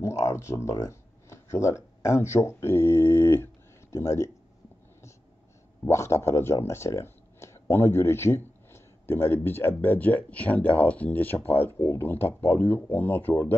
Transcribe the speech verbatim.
bunun ardıcılığı. Şunlar en çok e, deməli vaxt aparacaq məsələ. Ona görə ki, deməli biz əvvəlcə kənd əhalinin neçə faiz olduğunu tapmalıyıq. Ondan sonra da